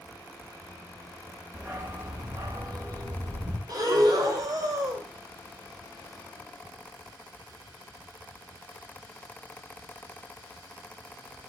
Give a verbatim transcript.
(no speech)